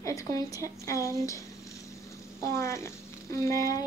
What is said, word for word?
it's going to end on May